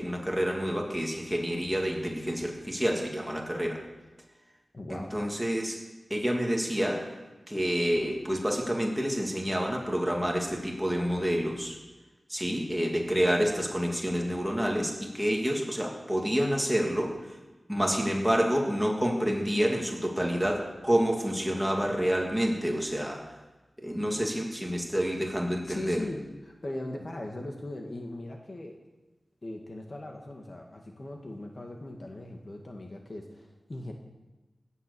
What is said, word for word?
una carrera nueva que es Ingeniería de Inteligencia Artificial, se llama la carrera. Wow. Entonces, ella me decía que, pues básicamente les enseñaban a programar este tipo de modelos, ¿sí? Eh, de crear estas conexiones neuronales y que ellos, o sea, podían hacerlo, mas sin embargo no comprendían en su totalidad cómo funcionaba realmente, o sea, eh, no sé si, si me estoy dejando entender. Sí, sí, previamente para eso lo estudian y mira que eh, tienes toda la razón, o sea, así como tú me acabas de comentar el ejemplo de tu amiga que es ingeniera